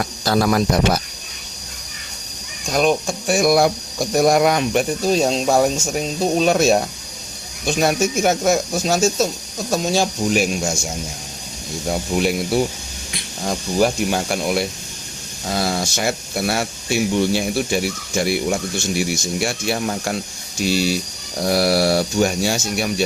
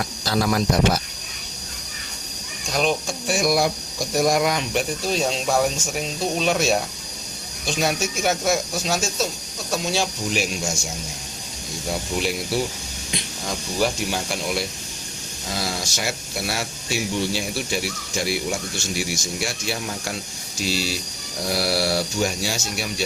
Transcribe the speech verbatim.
tanaman Bapak? Kalau ketela ketela rambat itu yang paling sering itu ular ya. Terus nanti kira-kira terus nanti tuh ketemunya buleng bahasanya. Gitu, buleng itu uh, buah dimakan oleh uh, set karena timbulnya itu dari dari ulat itu sendiri, sehingga dia makan di uh, buahnya sehingga menjadi